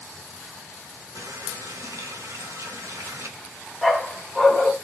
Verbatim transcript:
(no speech)